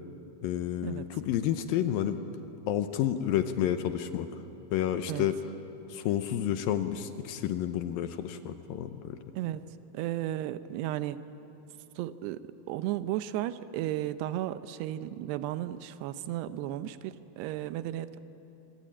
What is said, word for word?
Ee, Evet. Çok ilginç değil mi? Hani altın üretmeye çalışmak veya işte Evet. sonsuz yaşam iksirini bulmaya çalışmak falan böyle. Evet. Eee, yani su- e, onu boş ver. Eee, daha şeyin vebanın şifasını bulamamış bir eee, medeniyet.